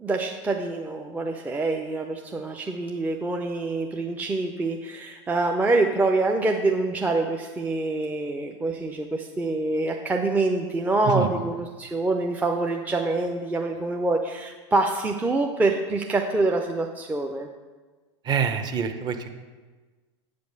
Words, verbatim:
Da cittadino quale sei, una persona civile con i principi, uhm, magari provi anche a denunciare questi come si dice, questi accadimenti, no, di Mh-mh. corruzione, di favoreggiamenti, chiamali come vuoi, passi tu per il cattivo della situazione. Eh, sì, perché poi ci